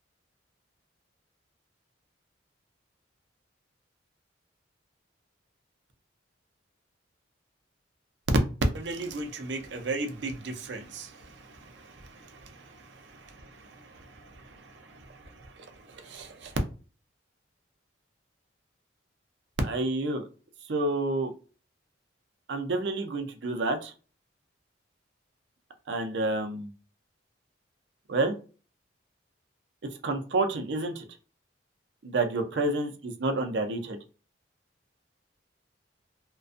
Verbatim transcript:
Definitely going to make a very big difference. I so I'm definitely going to do that, and um, well, it's comforting, isn't it, that your presence is not underrated.